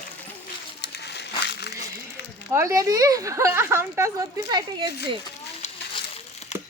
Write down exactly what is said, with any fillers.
Already আমটা সত্যি ফাইটে গেছে।